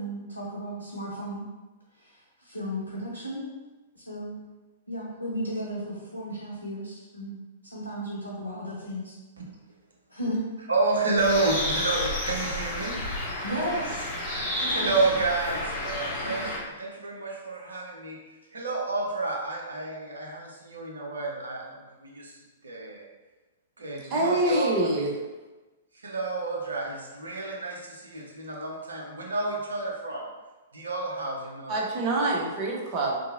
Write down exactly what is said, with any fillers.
and talk about smartphone film production. So yeah, we've been together for four and a half years, and sometimes we talk about other things. Oh, hello! Yes! Hello, guys! Thank you very much for having me. Hello, Audra! I, I, I haven't seen you in a while. Um, we just uh, uh, Hey! Hello, Audra. It's really nice to see you. It's been a long time. We know each other from the old house, you know. five two nine, Creative Club.